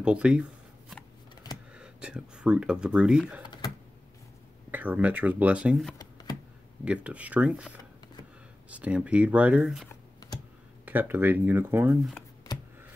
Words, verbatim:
Temple Thief, Fruit of the Rooty, Karametra's Blessing, Gift of Strength, Stampede Rider, Captivating Unicorn,